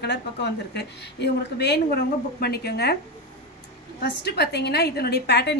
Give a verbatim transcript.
Colour பக்கம் வந்திருக்கு. இது உங்களுக்கு வேணுங்கிறவங்க புக் பண்ணிக்கோங்க. ஃபர்ஸ்ட் பாத்தீங்கன்னா இதனுடைய பேட்டர்ன்